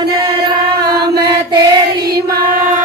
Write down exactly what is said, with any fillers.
राम तेरी माँ